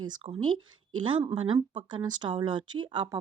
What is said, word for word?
వేసుకొని ఇలా మనం పక్కన స్టవ్‌లో వచ్చి ఆ పప్పు